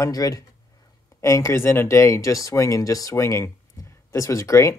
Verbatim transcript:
one hundred anchors in a day, just swinging, just swinging. This was great.